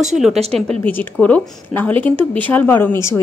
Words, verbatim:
অবশ্যই lotus temple visit করো, না হলে কিন্তু বিশাল বড় মিস হয়ে